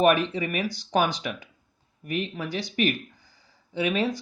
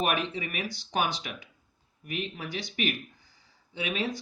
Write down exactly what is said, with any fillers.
body remains constant. V म्हणजे speed remains